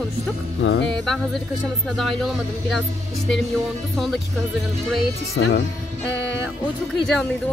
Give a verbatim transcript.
konuştuk. Ee, ben hazırlık aşamasına dahil olamadım. Biraz işlerim yoğundu. Son dakika hazırlanıp buraya yetiştim. Ee, o çok heyecanlıydı.